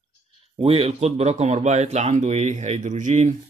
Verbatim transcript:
والقطب رقم أربعة يطلع عنده ايه؟ هيدروجين